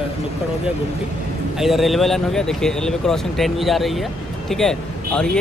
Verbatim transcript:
नुक्कड़ हो गया गुमटी, इधर रेलवे लाइन हो गया। देखिए रेलवे क्रॉसिंग ट्रेन भी जा रही है, ठीक है। और ये